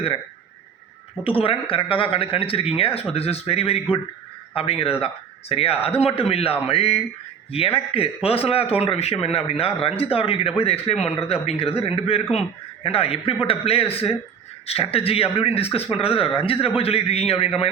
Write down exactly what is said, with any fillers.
முத்துக்குமரன் கரெக்டாக தான் கணி கணிச்சிருக்கீங்க. So this is very very good அப்படிங்கிறது தான் சரியா. அது மட்டும் இல்லாமல் எனக்கு பர்சனலாக தோன்ற விஷயம் என்ன அப்படின்னா, ரஞ்சித் அவர்கள்கிட்ட போய் இதை எக்ஸ்பிளைன் பண்ணுறது அப்படிங்கிறது ரெண்டு பேருக்கும் ஏண்டா எப்படிப்பட்ட பிளேயர்ஸு ஸ்ட்ராட்டஜி அப்படி இப்படின்னு டிஸ்கஸ் பண்ணுறது ரஞ்சித்தில் போய் சொல்லிட்டு இருக்கீங்க அப்படின்ற மாதிரி